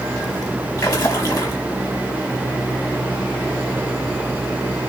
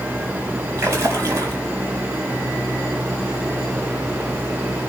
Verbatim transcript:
(no speech)